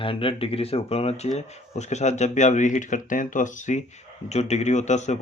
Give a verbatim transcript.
Hundred degree से ऊपर होना चाहिए। उसके साथ जब भी आप रीहीट करते हैं तो अस्सी जो डिग्री होता है उससे